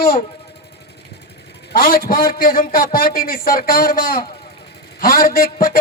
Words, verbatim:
આજ ભારતીય જનતા પાર્ટીની સરકારમાં હાર્દિક પટેલ